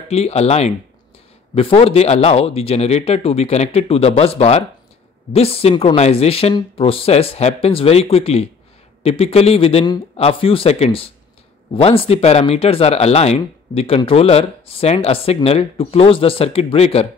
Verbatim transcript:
aligned. Before they allow the generator to be connected to the bus bar, this synchronization process happens very quickly, typically within a few seconds. Once the parameters are aligned, the controller sends a signal to close the circuit breaker.